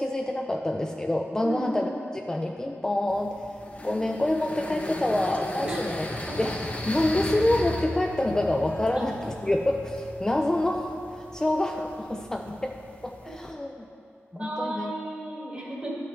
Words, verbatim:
気づいてなかったんですけど、晩ご飯食べる時間にピンポーン、ごめん、これ持って帰ってたわ、返すねって、なんでそれを持って帰ったのかがわからないんですよ。謎の小学校さんで、本当になんか